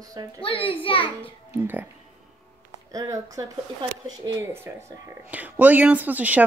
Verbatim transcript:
What is that? Okay. I don't know, because if I push it, it starts to hurt. Well, you're not supposed to shove